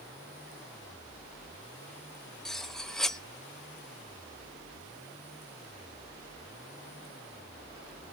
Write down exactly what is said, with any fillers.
(no speech)